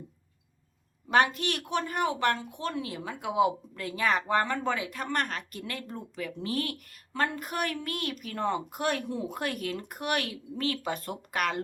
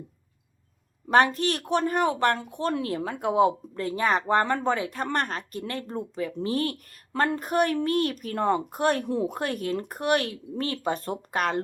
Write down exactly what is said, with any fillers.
บางที่คนเฮาบางคนเนี่ยมันก็เว้าได้ยากว่ามันบ่ได้ทำมาหากินในรูปแบบนี้มันเคยมีพี่น้องเคยหูเคยเห็นเคยมีประสบการณ์